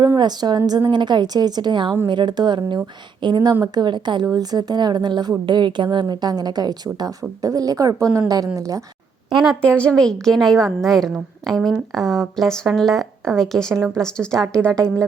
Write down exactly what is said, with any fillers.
ഇപ്പോഴും റെസ്റ്റോറൻറ്റ്സിൽ നിന്ന് ഇങ്ങനെ കഴിച്ച് കഴിച്ചിട്ട് ഞാൻ അമ്മയുടെ അടുത്ത് പറഞ്ഞു ഇനി നമുക്ക് ഇവിടെ കലോത്സവത്തിന് അവിടെ നിന്നുള്ള ഫുഡ് കഴിക്കാമെന്ന് പറഞ്ഞിട്ട് അങ്ങനെ കഴിച്ചു കേട്ടോ. ഫുഡ് വലിയ കുഴപ്പമൊന്നും ഉണ്ടായിരുന്നില്ല. ഞാൻ അത്യാവശ്യം വെയിറ്റ് ഗെയിൻ ആയി വന്നായിരുന്നു. ഐ മീൻ പ്ലസ് വണ്ണിലെ വെക്കേഷനിലും പ്ലസ് ടു സ്റ്റാർട്ട് ചെയ്ത ടൈമിൽ